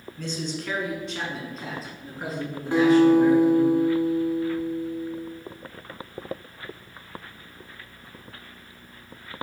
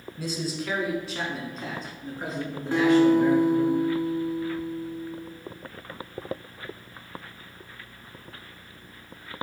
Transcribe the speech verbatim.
Missus Carrie Chapman Pat, the president of the National American Women.